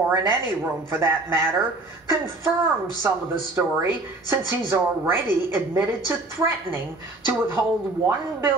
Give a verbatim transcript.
or in any room for that matter, confirm some of the story, since he's already admitted to threatening to withhold one billion dollars